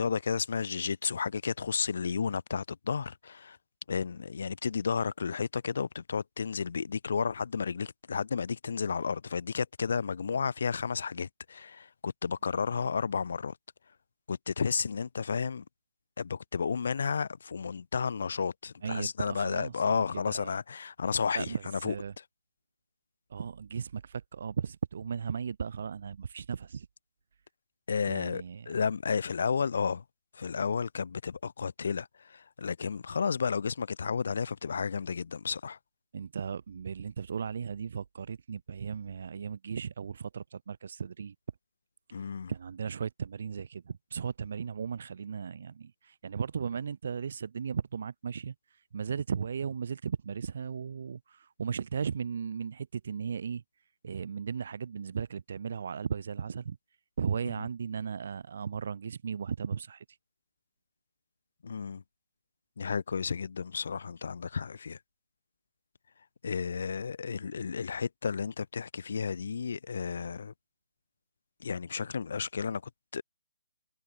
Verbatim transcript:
رياضة كده اسمها الجيجيتسو، حاجة كده تخص الليونة بتاعة الظهر. إن- يعني بتدي ظهرك للحيطة كده، وبتقعد تنزل بإيديك لورا لحد ما رجليك لحد ما إيديك تنزل على الأرض. فدي كانت كده مجموعة فيها خمس حاجات، كنت بكررها أربع مرات. كنت تحس إن أنت فاهم. أبقى كنت بقوم منها في منتهى النشاط، انت حاسس ميت ان انا بقى بقى خلاص اه انت خلاص كده. انا انا لا صاحي، انا بس فقت. اه جسمك فك اه بس بتقوم منها ميت بقى خلاص، انا مفيش نفس آه يعني. لم آه في الاول اه في الاول كانت بتبقى قاتلة، لكن خلاص بقى لو جسمك اتعود عليها فبتبقى حاجة جامدة جدا بصراحة. انت باللي انت بتقول عليها دي فكرتني بايام ايام الجيش، اول فتره بتاعت مركز تدريب. امم كان عندنا شويه تمارين زي كده، بس هو التمارين عموما خلينا يعني، يعني برضو بما ان انت لسه الدنيا برضو معاك ماشيه، ما زالت هوايه وما زلت بتمارسها و... وما شلتهاش من من حته ان هي ايه، إيه، من ضمن الحاجات بالنسبه لك اللي بتعملها وعلى قلبك زي العسل. هوايه عندي ان انا أ- امرن جسمي واهتم بصحتي. امم دي حاجة كويسة جدا بصراحة، انت عندك حق فيها. آه ال ال الحتة اللي انت بتحكي فيها دي، آه يعني بشكل من الاشكال انا كنت